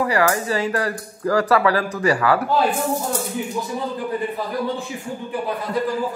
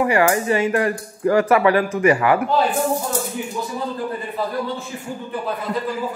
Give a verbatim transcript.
reais e ainda trabalhando tudo errado. Ó, então vamos fazer o seguinte, você manda o teu pedreiro fazer, eu mando o chifrudo do teu pai fazer, eu vou